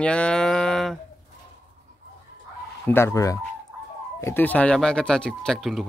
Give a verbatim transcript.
nya bentar bro, itu saya pakai cek cek dulu.